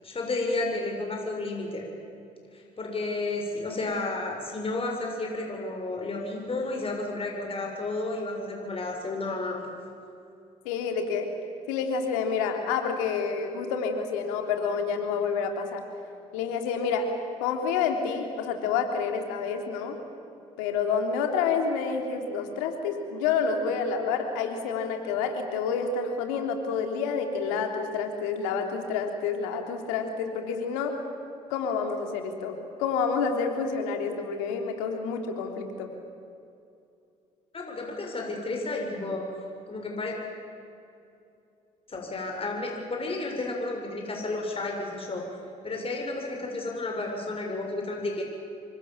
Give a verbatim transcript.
Yo te diría que le pongas un límite. Porque si, o sea, si no va a ser siempre como lo mismo y se va a acostumbrar a que vos le hagas todo y vas a ser como la segunda mamá. Sí, de que sí le dije así de, mira, ah, porque justo me dijo así de, no, perdón, ya no va a volver a pasar. Le dije así de, mira, confío en ti, o sea, te voy a creer esta vez, ¿no? Pero donde otra vez me dejes los trastes, yo no los voy a lavar, ahí se van a quedar y te voy a estar jodiendo todo el día de que lava tus trastes, lava tus trastes, lava tus trastes, porque si no, ¿cómo vamos a hacer esto? ¿Cómo vamos a hacer funcionar esto? Porque a mí me causa mucho conflicto. No, porque aparte, o sea, te estresa y tipo, como que parece. O sea, a me, ponele que no estés de acuerdo con que tenés que hacerlo ya y qué sé yo. Pero si hay una cosa que está estresando a una persona que vos supuestamente que